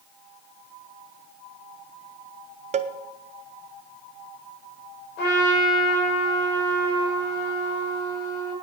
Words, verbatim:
(no speech)